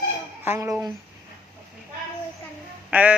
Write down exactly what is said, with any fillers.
ฟังลุงเออ